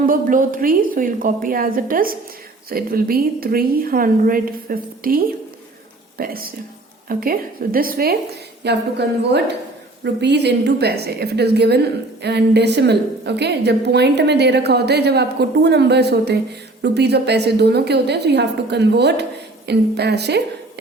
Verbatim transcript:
number below three, so we'll copy as it is. So it will be three hundred fifty paise. Okay, so this way you have to convert rupees into paise if it is given in decimal. Okay, जब point में दे रखा होता है, जब आपको two numbers होते हैं, rupees और पैसे दोनों के होते हैं, so you have to convert in paise